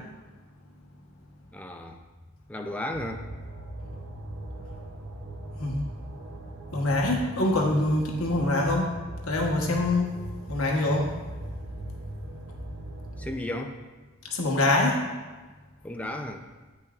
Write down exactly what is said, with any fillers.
À, làm đồ án hả? Ừ. Bóng đá, ông còn thích bóng đá không? Tại ông có xem bóng đá nhiều không? Xem gì không? Xem bóng đá. Bóng đá hả?